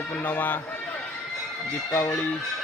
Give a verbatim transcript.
પૂર્ણિમા, દીપાવળી